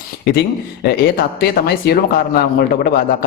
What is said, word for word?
ඉතින් ඒ தත්ත්වය තමයි සියලුම කාරණා වලට ඔබට බාධා